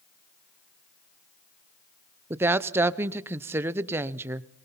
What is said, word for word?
without stopping to consider the danger